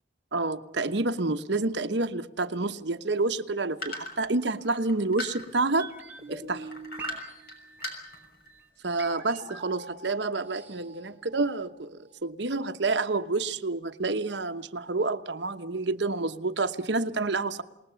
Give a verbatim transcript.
آه، تقليبة في النُص، لازم تقليبة اللي ف بتاعة النُص دي، هتلاقي الوِش طلع لفوق، حتى أنتِ هتلاحظي إن الوِش بتاعها افتح. فبس خلاص هتلاقيها بقى بق بقت من الجناب كده ك صُبّيها وهتلاقي قهوة بوِش وهتلاقيها مش محروقة وطعمها جميل جدًا ومضبوطة، أصل في ناس بتعمل القهوة صح.